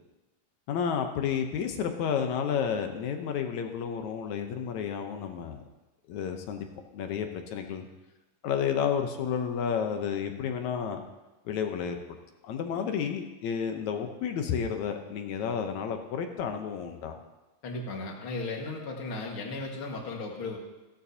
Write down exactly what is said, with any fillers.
ஆனா, அப்படி பேசுறப்ப அதனால நேர்மறை விளைவுகளும் வரும். இல்ல எதிர்மறையாவும் நம்ம அ சந்திப்போம். நெறைய பிரச்சனைகள் அல்லது ஏதாவது ஒரு சூழல்ல அது எப்படி வேணா விளைவுகள ஏற்படுத்தும். அந்த மாதிரி எ இந்த ஒப்பீடு செய்றத நீங்க ஏதாவது அதனால குறைத்த அனுபவம் உண்டா? கண்டிப்பாங்க. ஆனா இதுல என்னன்னு பார்த்தீங்கன்னா, என்னைய வச்சு தான் மத்தவங்கட்ட ஒப்பிடு